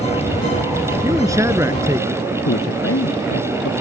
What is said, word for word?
You and Shadrach take to it, right?